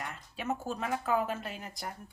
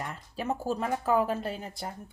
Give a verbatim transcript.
จ้ะเดี๋ยวมาขูดมะละกอกันเลยนะจ๊ะ